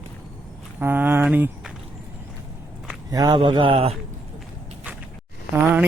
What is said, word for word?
आणि ह्या बघा आणि